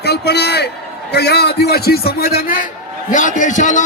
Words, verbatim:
कल्पना आहे की या आदिवासी समाजाने या देशाला